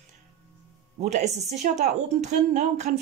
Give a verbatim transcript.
Wo da ist es sicher da oben drin, ne, und kann